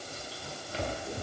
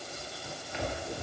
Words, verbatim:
(no speech)